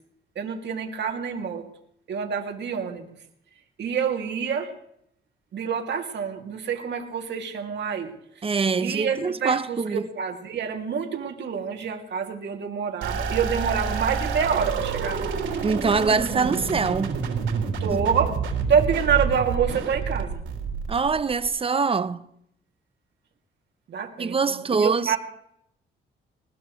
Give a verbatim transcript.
Eu não tinha nem carro nem moto. Eu andava de ônibus. E eu ia de lotação. Não sei como é que vocês chamam aí. É, E de esse transporte percurso que eu público. fazia era muito, muito longe a casa de onde eu morava. E eu demorava mais de meia hora para chegar lá. Então agora você tá no céu. Tô. Todo dia na hora do almoço eu tô em casa. Olha só, Dá que tempo. E eu gostoso. faço